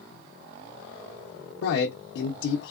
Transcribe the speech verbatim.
Right, in deep